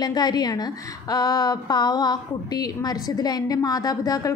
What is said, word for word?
അലങ്കാരിയാണ്. പാവം ആ കുട്ടി മരിച്ചതിൽ എൻ്റെ മാതാപിതാക്കൾ